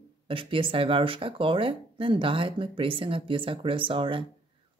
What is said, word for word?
është pjesa e varur shkakore dhe ndahet me presje nga pjesa kryesore.